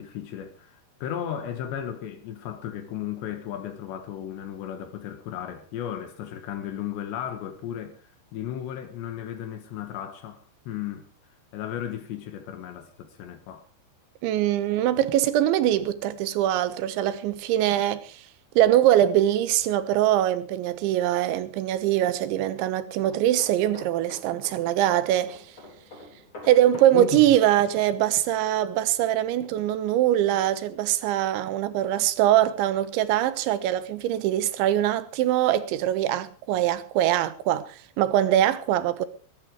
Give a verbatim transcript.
difficile. Però è già bello che il fatto che comunque tu abbia trovato una nuvola da poter curare. Io le sto cercando in lungo e largo, eppure di nuvole non ne vedo nessuna traccia. Mm, È davvero difficile per me la situazione qua. Mm, ma perché secondo me devi buttarti su altro, cioè alla fin fine la nuvola è bellissima, però è impegnativa, è impegnativa, cioè diventa un attimo triste, io mi trovo le stanze allagate ed è un po' Mm, emotiva, cioè basta, basta veramente un non nulla, cioè basta una parola storta, un'occhiataccia che alla fin fine ti distrai un attimo e ti trovi acqua e acqua e acqua, ma quando è acqua, vapore.